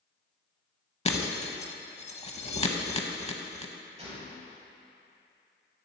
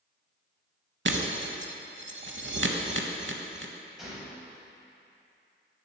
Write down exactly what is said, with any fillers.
(no speech)